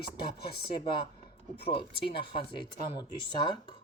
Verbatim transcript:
ის დაფასება უფრო წინა ხაზზე წამოდის აქ.